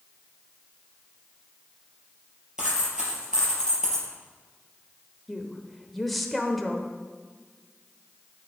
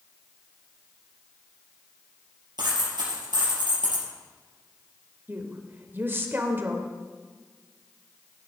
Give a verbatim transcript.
You, you scoundrel!